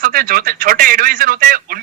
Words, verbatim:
होते जो छोटे एडवाइजर होते हैं